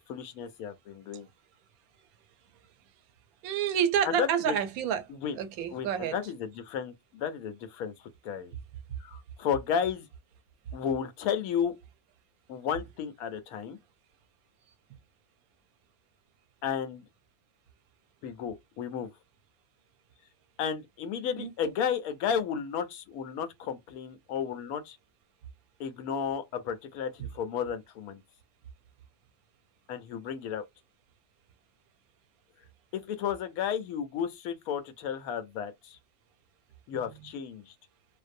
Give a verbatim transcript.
foolishness you have been doing. Mm, is that, And that that is that's what the I feel like? wait, Okay, wait, go and ahead. that is the difference. That is the difference with guys. For guys, we will tell you one thing at a time, and we go, we move, and immediately a guy, a guy will not will not complain or will not ignore a particular thing for more than two months, and he'll bring it out. If it was a guy, he will go straight forward to tell her that you have changed.